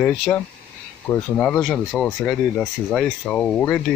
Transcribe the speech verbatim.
koje su nadležne da se ovo sredi, da se zaista ovo uredi.